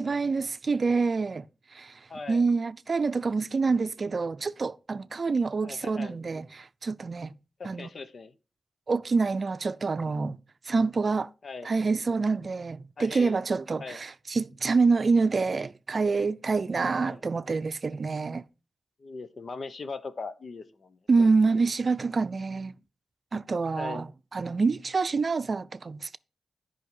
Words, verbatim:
柴犬好きで、はい。ね、秋田犬とかも好きなんですけど、ちょっとあの顔には大きそうはいはいはい。なんで、ちょっとね、あ確かにの、そうですね。大きな犬はちょっとあの、散歩がはい。大変そうなんで、できれば大変、ちょっとはい。ちっちゃめの犬で飼いたいなーって思ってるんですけどね。いいですね。豆柴とかいいですもんね。そういううん、豆柴とかね。あとの。はい。は、あの、ミニチュアシュナウザーとかも好き。